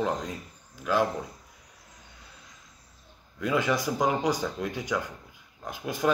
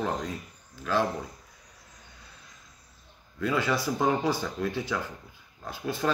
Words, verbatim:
La vin, Gaboi. Vino și a sâmpără-l pe ăsta, că uite ce a făcut. L-a scos frate.